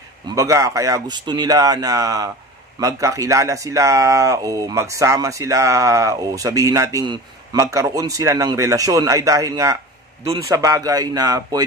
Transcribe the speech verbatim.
Kumbaga, kaya gusto nila na magkakilala sila o magsama sila o sabihin nating magkaroon sila ng relasyon ay dahil nga dun sa bagay na pwede